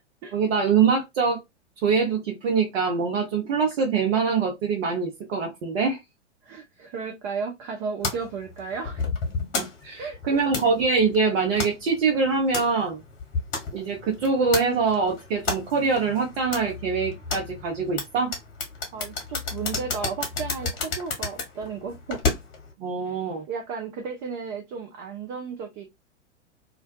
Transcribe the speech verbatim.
거기다 음악적 조예도 깊으니까 뭔가 좀 플러스 될 만한 것들이 많이 있을 것 같은데? 그럴까요? 가서 우겨볼까요? 그러면 거기에 이제 만약에 취직을 하면 이제 그쪽으로 해서 어떻게 좀 커리어를 확장할 계획까지 가지고 있어? 아, 이쪽 문제가 확장할 커리어가 없다는 거. 어. 약간 그 대신에 좀 안정적인